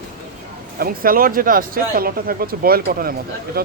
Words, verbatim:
এবং সালোয়ার যেটা আসছে সালোয়ারটা থাকবে হচ্ছে বয়েল কটনের মধ্যে। এটা